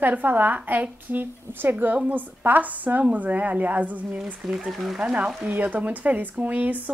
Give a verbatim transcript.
Quero falar é que chegamos, passamos, né, aliás, dos mil inscritos aqui no canal. E eu tô muito feliz com isso.